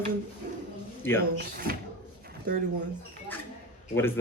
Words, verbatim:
Yeah. Oh, thirty-one. What is the